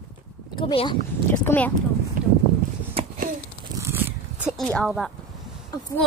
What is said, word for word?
Come here. Just come here. To eat all that.